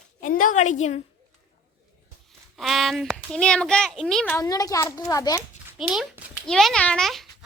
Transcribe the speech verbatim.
എന്തോ കളിക്കും. ഇനി നമുക്ക് ഇനിയും ഒന്നുകൂടെ ക്യാരക്ടർ സ്വാപ് ചെയ്യാം. ഇനിയും ഇവനാണ്